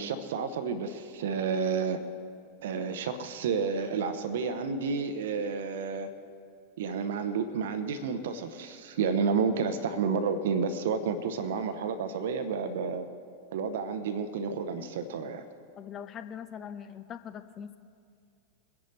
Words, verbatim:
شخص عصبي بس آه، آه، شخص آه، العصبية عندي آه، يعني ما عنده ما عنديش منتصف. يعني انا ممكن استحمل مرة واتنين، بس وقت ما بتوصل معاه مرحلة عصبية ب... ب... الوضع عندي ممكن يخرج عن السيطرة يعني. طب لو حد مثلا انتقدك في نص